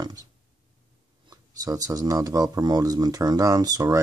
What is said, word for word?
times. So it says now developer mode has been turned on. So right